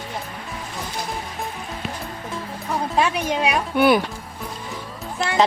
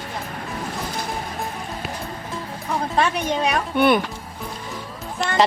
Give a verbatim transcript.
เอาตัดได้เยอะแล้วอืมตัด